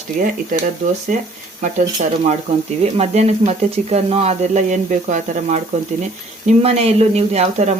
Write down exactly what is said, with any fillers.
ಈ ಥರ ದೋಸೆ ಮಟನ್ ಸಾರು ಮಾಡ್ಕೊತೀವಿ. ಮಧ್ಯಾಹ್ನಕ್ಕೆ ಮತ್ತೆ ಚಿಕನ್ನು ಅದೆಲ್ಲ ಏನು ಬೇಕೋ ಆ ಥರ ಮಾಡ್ಕೊತೀನಿ. ನಿಮ್ಮ ಮನೆಯಲ್ಲೂ ನೀವು ಯಾವ ಥರ